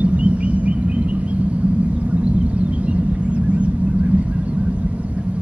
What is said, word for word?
(no speech)